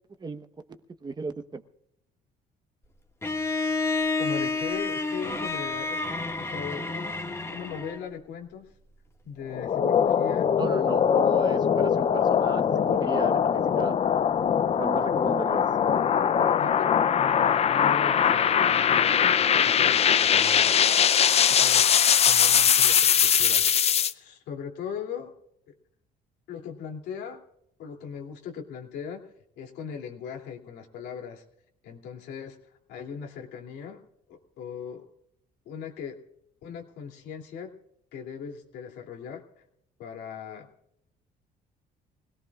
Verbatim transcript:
el mejor que tú dijeras de este tema. Como de qué, es que una novela de cuentos de psicología. No, no, no, como de superación personal, de psicología, de metafísica. ¿Cuál me recomendarías? Sobre todo, lo que plantea, o lo que me gusta que plantea, es con el lenguaje y con las palabras. Entonces, hay una cercanía o, o una, que, una conciencia que debes de desarrollar para